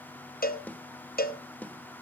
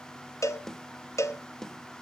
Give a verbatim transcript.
(no speech)